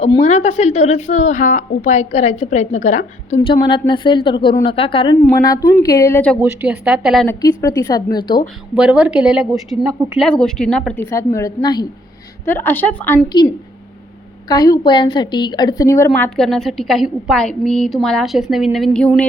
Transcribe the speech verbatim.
मनात असेल तरच हा उपाय करायचा प्रयत्न करा, तुमच्या मनात नसेल तर करू नका. कारण मनातून केलेल्या ज्या गोष्टी असतात त्याला नक्कीच प्रतिसाद मिळतो, वरवर केलेल्या गोष्टींना कुठल्याच गोष्टींना प्रतिसाद मिळत नाही. तर अशाच आणखीन काही उपायांसाठी, अडचणीवर मात करण्यासाठी काही उपाय मी तुम्हाला असेच नवीन नवीन घेऊन